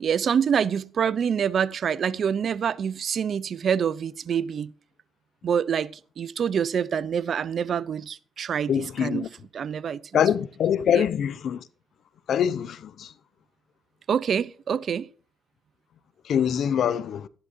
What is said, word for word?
Yeah, something that you've probably never tried. Like you're never you've seen it, you've heard of it maybe, but like you've told yourself that never I'm never going to try this kind of Okay. food. I'm never eating Can this food. it can it can Yeah. it be fruit? Can it be fruit? Okay, okay. Kerosene mango.